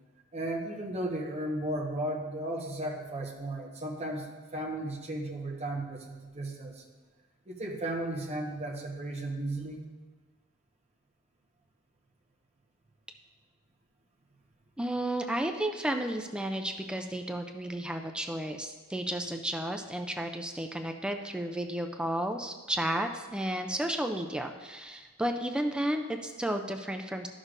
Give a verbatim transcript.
And even though they earn more abroad, they also sacrifice more. And sometimes families change over time because of the distance. You think families handle that separation easily? Mm, I think families manage because they don't really have a choice. They just adjust and try to stay connected through video calls, chats, and social media. But even then, it's still different from